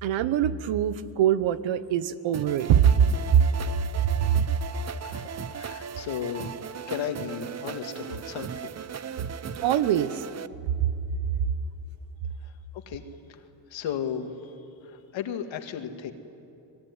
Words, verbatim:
And I'm going to prove cold water is overrated. So, can I be honest about something? Always. Okay, so I do actually think